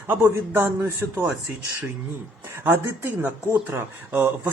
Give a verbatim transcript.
або від даної ситуації чи ні. А дитина, котра е,